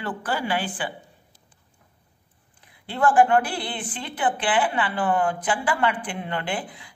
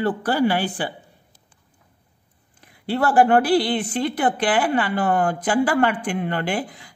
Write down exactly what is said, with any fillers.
Look nice. ಇವಾಗ ನೋಡಿ ಈ ಸೀಟಕ್ಕೆ ನಾನು ಚಂದ ಮಾಡ್ತೀನಿ ನೋಡಿ.